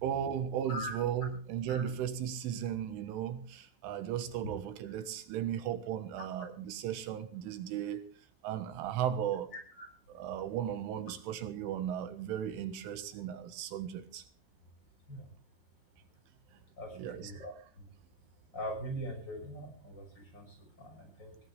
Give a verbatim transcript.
all all is well, enjoying the festive season. You know, I just thought of, okay, let's let me hop on uh, the session this day, and I have a, a one-on-one discussion with you on a very interesting uh, subject. Yeah, that's really, Yes. uh, I've really enjoyed our conversation so far. And I think